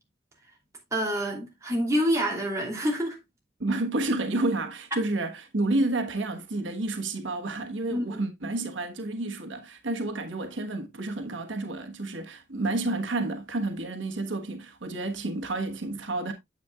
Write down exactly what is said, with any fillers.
呃，很优雅的人。不是很优雅，就是努力的在培养自己的艺术细胞吧。因为我嗯蛮喜欢就是艺术的，但是我感觉我天分不是很高，但是我就是蛮喜欢看的，看看别人的一些作品，我觉得挺陶冶情操的。